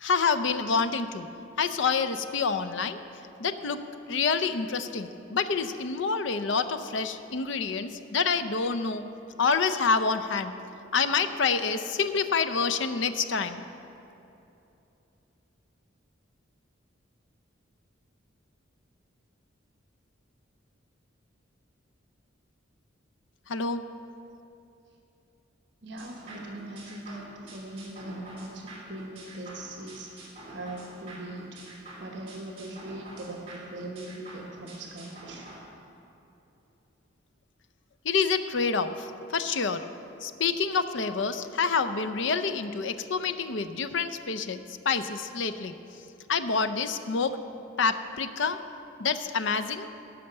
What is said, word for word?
I have been wanting to. I saw a recipe online that looked really interesting, but it is involved a lot of fresh ingredients that I don't know always have on hand. I might try a simplified version next time. Hello? Yeah, and I think that for me, the most quick this is hard to beat whatever the sweet or the flavor you get from scratch. It is a trade off, for sure. Speaking of flavors, I have been really into experimenting with different species, spices lately. I bought this smoked paprika that's amazing.